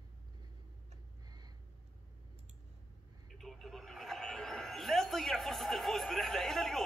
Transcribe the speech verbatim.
لا تضيع فرصة الفوز برحلة إلى اليوم.